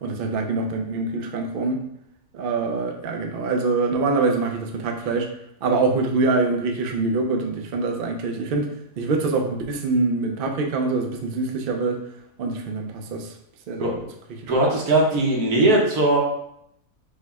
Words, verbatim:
Und deshalb lag die noch bei mir im Kühlschrank rum. Äh, ja, genau. Also normalerweise mache ich das mit Hackfleisch, aber auch mit Rührei und griechischem Joghurt. Und ich fand das eigentlich, ich finde, ich würze das auch ein bisschen mit Paprika und so, dass es ein bisschen süßlicher wird. Und ich finde, dann passt das sehr, sehr gut zu griechisch. Du hattest gerade die Nähe zur